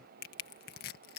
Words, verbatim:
(no speech)